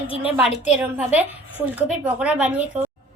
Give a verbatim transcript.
দিনে বাড়িতে এরকম ভাবে ফুলকপির পকোড়া বানিয়ে